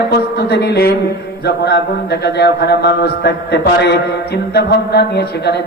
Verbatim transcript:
প্রস্তুতি নিলেন। যখন আগুন দেখা যায় ওখানে মানুষ থাকতে পারে, চিন্তা ভাবনা নিয়ে সেখানে